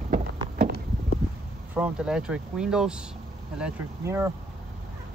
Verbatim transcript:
Front electric windows, electric mirror.